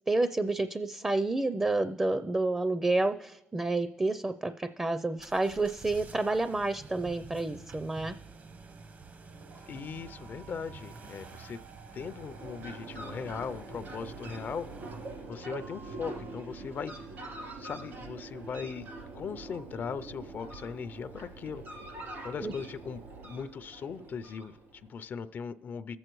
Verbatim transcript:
Ter esse objetivo de sair da do do aluguel, né, e ter sua própria casa, faz você trabalhar mais também pra isso, né. Isso, verdade. Eh, você tendo um objetivo real, um propósito real, você vai ter um foco, então você vai, sabe, você vai concentrar o seu foco, sua energia para aquilo. Quando as Hum. coisas ficam muito soltas e, tipo, você não tem um um ob